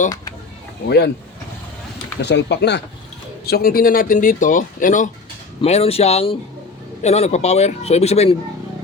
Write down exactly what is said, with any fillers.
O yan. Nasalpak na. So kung tingnan natin dito, yan o, mayroon siyang, yan o, nagpa-power. So ibig sabihin,